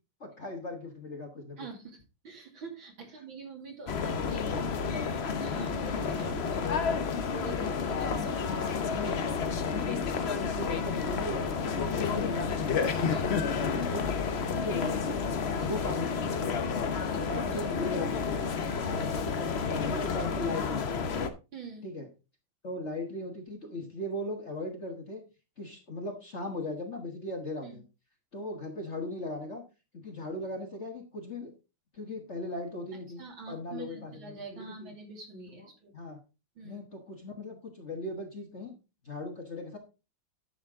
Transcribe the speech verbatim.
पक्का इस बार गिफ्ट मिलेगा कुछ ना हाँ। कुछ। अच्छा मेरी मम्मी तो अभी भी अरे हम्म ठीक है, तो लाइट नहीं होती थी तो इसलिए वो लोग अवॉइड करते थे कि श- मतलब शाम हो जाए जब ना बेसिकली अंधेरा हो हम्म जाए, तो वो घर पे झाड़ू नहीं लगाने का, क्योंकि झाड़ू लगाने से क्या है कि कुछ भी, क्योंकि पहले लाइट तो होती नहीं थी अच्छा और आंख ना में लोगों के पास, चला जाएगा, हाँ मैंने भी सुनी है स्टोरी। हाँ, नहीं हम्म तो कुछ ना मतलब कुछ वैल्यूएबल चीज कहीं झाड़ू कचड़े के साथ